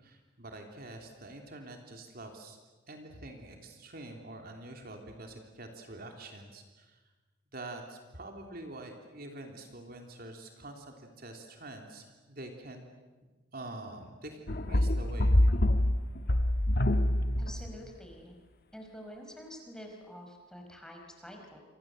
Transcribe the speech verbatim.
But I guess the internet just loves anything extreme or unusual because it gets reactions. That's probably why even influencers constantly test trends. They can um they can guess the wave. Absolutely. Influencers live off that hype cycle.